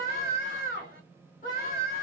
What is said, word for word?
(no speech)